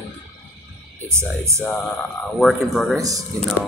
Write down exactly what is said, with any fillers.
It's a, it's a work in progress, you know.